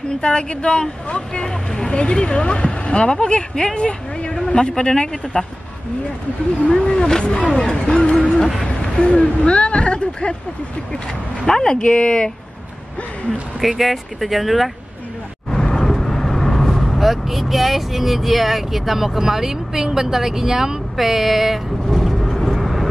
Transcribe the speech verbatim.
Minta lagi dong. Oke. Dia aja di dalam. Enggak apa-apa, Ge. Dia aja. Ya, masih pada naik itu tah. Iya, itu gimana? Enggak bisa. Mana tuh kan? Mana, Ge? Oke, guys, kita jalan dulu lah. Oke, guys, ini dia. Kita mau ke Malimping, bentar lagi nyampe.